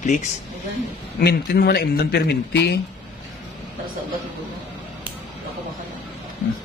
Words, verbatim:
Netflix? Mintin mo na imdon per minti. Para sa ulat mo. Ako baka